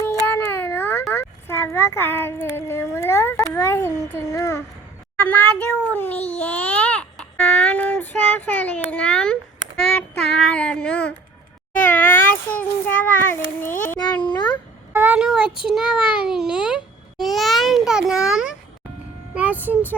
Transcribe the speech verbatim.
నేను సర్వకార్యములు నిర్వహించును. సమాధియే అనుసరిన నా తాళను ఆశించవారిని నన్ను వచ్చిన వారిని నిరంతరం నశించ